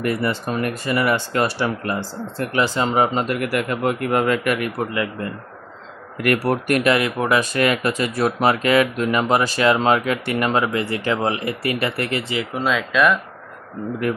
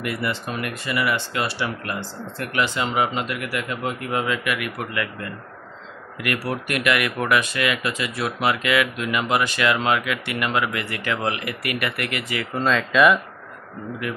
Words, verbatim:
Business কমিউনিকেশনের আজকে অষ্টম ক্লাস। আজকে ক্লাসে আমরা আপনাদেরকে দেখাবো কিভাবে একটা রিপোর্ট লিখবেন। রিপোর্ট তিনটা রিপোর্ট আসে, একটা হচ্ছে জোট মার্কেট, দুই নম্বর শেয়ার মার্কেট, তিন নম্বর ভেজিটেবল। এই তিনটা থেকে যে কোনো একটা